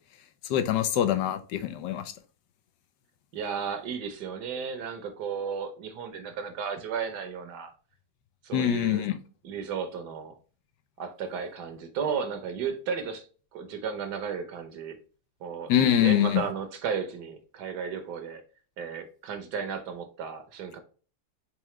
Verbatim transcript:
すごい楽しそうだなっていうふうに思いました。いやー、いいですよね。なんかこう、日本でなかなか味わえないような、そういうリゾートのあったかい感じと、なんかゆったりと時間が流れる感じを、ね、またあの近いうちに海外旅行で、えー、感じたいなと思った瞬間